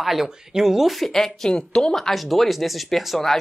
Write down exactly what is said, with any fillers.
falham, e o Luffy é quem toma as dores desses personagens